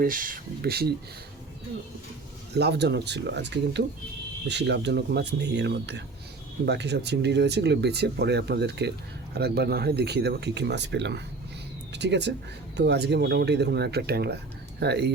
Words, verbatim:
বেশ বেশি লাভজনক ছিল, আজকে কিন্তু বেশি লাভজনক মাছ নেই এর মধ্যে। বাকি সব চিংড়ি রয়েছে, এগুলো বেছে পরে আপনাদেরকে আর একবার না হয় দেখিয়ে দেবো কী কী মাছ পেলাম। ঠিক আছে, তো আজকে মোটামুটি দেখুন একটা ট্যাংরা, হ্যাঁ এই